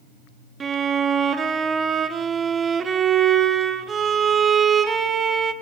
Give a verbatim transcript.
(no speech)